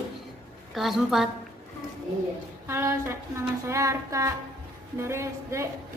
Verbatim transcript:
Kelas empat. Halo, nama saya Arka dari S D